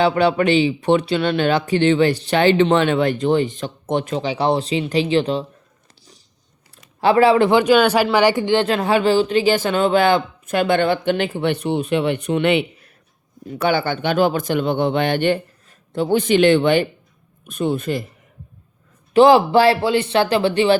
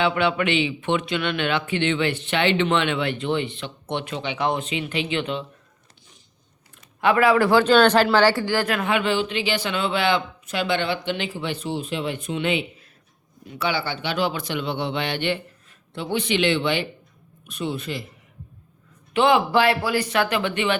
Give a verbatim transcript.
આપણે આપણી ફોર્ચ્યુનરને રાખી દેવી ભાઈ સાઈડમાં ને ભાઈ જોઈ શકો છો કાંઈક આવો સીન થઈ ગયો તો આપણે આપણી ફોર્ચ્યુનર સાઈડમાં રાખી દીધા છે અને હાલ ભાઈ ઉતરી ગયા છે અને હવે ભાઈ આ સાહેબારે વાત કરી નાખ્યું ભાઈ શું છે ભાઈ શું નહીં કાળા કાચ કાઢવા પડશે લગભગ ભાઈ આજે તો પૂછી લેવું ભાઈ શું છે તો ભાઈ પોલીસ સાથે બધી વાત